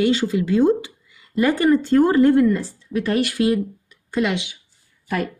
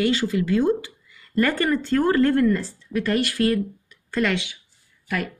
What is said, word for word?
بيعيشوا في البيوت، لكن الطيور ليف النست بتعيش فين؟ في العش. طيب